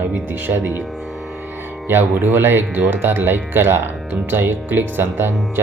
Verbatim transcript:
नवी दिशा देईल. या व्हिडिओला एक जोरदार लाईक करा. तुमचा एक क्लिक संतांच्या